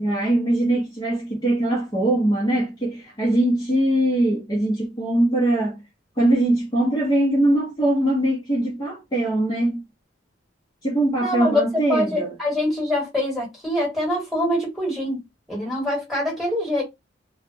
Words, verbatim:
Ah, imaginei que tivesse que ter aquela forma, né? Porque a gente, a gente compra, quando a gente compra, vem numa forma meio que de papel, né? Tipo um Não, papel mas você pode. manteiga. A gente já fez aqui até na forma de pudim. Ele não vai ficar daquele jeito.